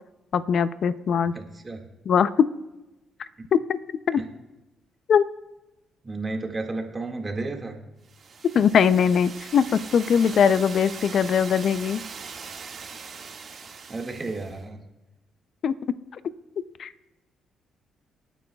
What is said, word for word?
अपने आप को स्मार्ट। अच्छा। वाह। नहीं तो कैसा लगता हूँ मैं, गधे जैसा? नहीं नहीं नहीं, उसको क्यों बेचारे को बेइज्जती कर रहे हो गधे की। अरे यार।